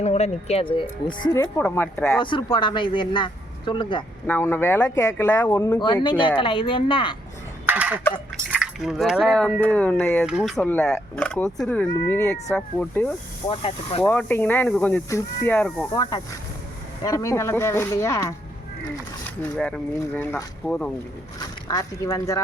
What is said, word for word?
கூட நிற்காது. உசுரே போட மாட்டேன். உசுறு போடாமல் இது என்ன சொல்லுங்க. நான் உன்னை வேலை கேட்கல, ஒன்றும் ஒன்றும் கேட்கல. இது என்ன வேலை வந்து உன்னை எதுவும் சொல்ல. கொசுறு ரெண்டு மீன் எக்ஸ்ட்ரா போட்டு போட்டாச்சு. போட்டிங்கன்னா எனக்கு கொஞ்சம் திருப்தியாக இருக்கும். போட்டாச்சு. வேறு மீன் எல்லாம் தேவையில்லையா? வேறு மீன் வேண்டாம், போதும் உங்களுக்கு. ஆர்த்திக்கு வஞ்சரம்